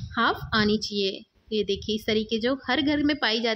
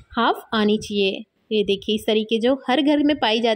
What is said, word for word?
Half आनी चाहिए। ये देखिए इस तरीके जो हर घर में पाई जाती